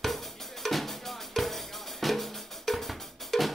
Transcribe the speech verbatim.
(no speech)